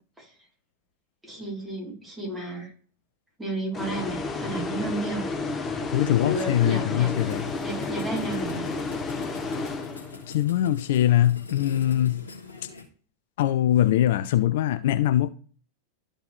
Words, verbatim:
ขี่ขี่ขี่มาแนวนี้พอได้ไหมขนาดที่มันเรียบรู้แต่ว่าโอเคอยากอยากอยากได้แนวไหนคิดว่าโอเคนะอืมเอาแบบนี้ดีกว่าสมมติว่าแนะนำว่า